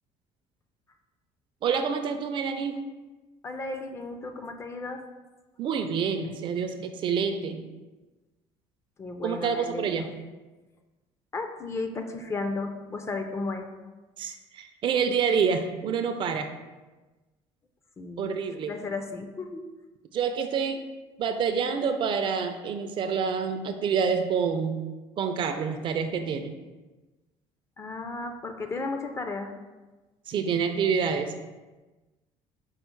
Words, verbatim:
Hola, ¿cómo estás tú, Melanie? Hola Eli, bien, ¿y tú cómo te ha ido? Muy bien, gracias a Dios, excelente. Qué ¿Cómo está bueno, la me cosa por allá? alegro. Aquí cachifiando, vos sabés cómo es. En el día a día, uno no para. Sí, suele Horrible. ser así. Yo aquí estoy batallando para iniciar las actividades con, con Carlos, las tareas que tiene. Ah, porque tiene muchas tareas. Sí, tiene actividades.